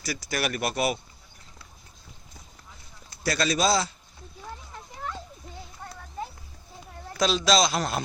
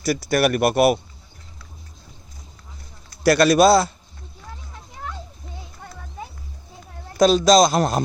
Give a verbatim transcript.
টেকালি বা কও টেকালি বা তাহলে দাও